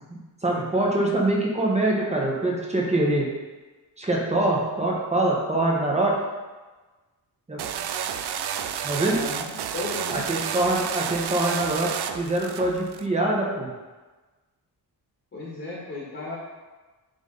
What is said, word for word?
Sabe, forte hoje tá meio que comédia, cara. Eu penso que tinha aquele. Acho que é Thor, Thor que fala, Thor Ragnarok. Já já ouviu? Aquele Thor, aquele Thor Ragnarok fizeram só de piada, pô. Pois é, pô, ele tá.